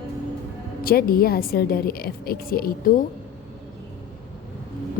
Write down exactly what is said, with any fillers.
Jadi hasil dari f(x) yaitu